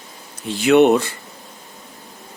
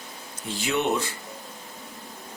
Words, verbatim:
your